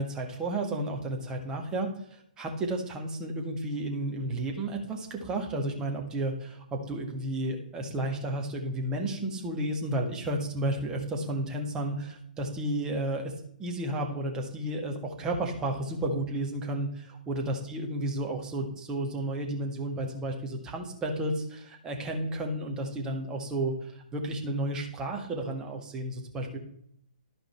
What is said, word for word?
Zeit vorher, sondern auch deine Zeit nachher. Hat dir das Tanzen irgendwie in im Leben etwas gebracht? Also, ich meine, ob dir ob du irgendwie es leichter hast, irgendwie Menschen zu lesen, weil ich höre jetzt zum Beispiel öfters von Tänzern, dass die, äh, es easy haben oder dass die, äh, auch Körpersprache super gut lesen können oder dass die irgendwie so auch so so so neue Dimensionen bei zum Beispiel so Tanzbattles erkennen können und dass die dann auch so wirklich eine neue Sprache daran auch sehen, so zum Beispiel